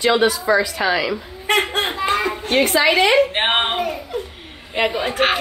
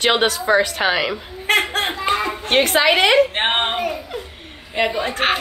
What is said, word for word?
Jilda's first time. You excited? No. Yeah, go and take